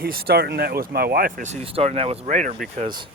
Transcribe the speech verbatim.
he's starting that with my wife is he's starting that with Raider because